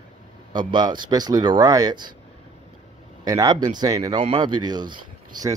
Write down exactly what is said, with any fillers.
about especially the riots. And I've been saying it on my videos since